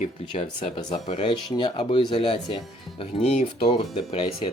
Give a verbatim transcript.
включає в себе заперечення або ізоляція, гнів, торг, депресія